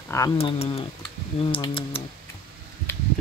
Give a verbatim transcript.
Um, um, um, um.